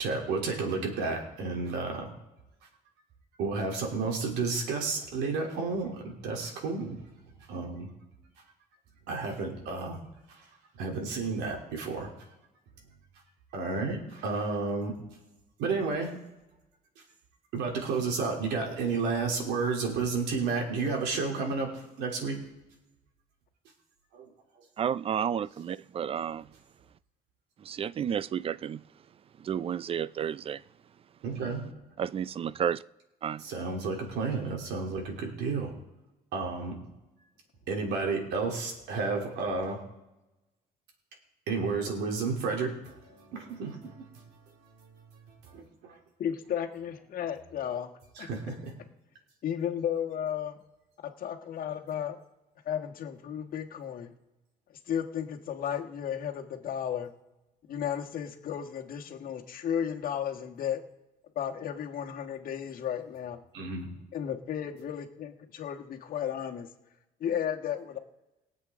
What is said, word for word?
chat, we'll take a look at that, and uh, we'll have something else to discuss later on. That's cool. Um, I haven't uh, I haven't seen that before. All right. Um, but anyway, we're about to close this out. You got any last words of wisdom, T-Mac? Do you have a show coming up next week? I don't know. I don't want to commit, but um, let's see. I think next week I can do Wednesday or Thursday. Okay. I just need some encouragement. Sounds like a plan. That sounds like a good deal. Um, anybody else have uh, any words of wisdom, Frederick? Keep stacking your stack, y'all. Even though uh, I talk a lot about having to improve Bitcoin, I still think it's a light year ahead of the dollar. The United States goes an additional trillion dollars in debt about every one hundred days right now. Mm-hmm. And the Fed really can't control it, to be quite honest. You add that with